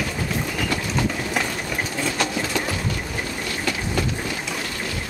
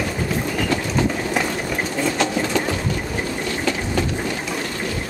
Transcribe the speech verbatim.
(no speech)